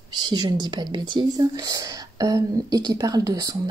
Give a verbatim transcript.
si je ne dis pas de bêtises, euh, et qui parle de son